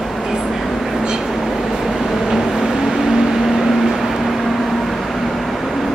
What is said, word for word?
(no speech)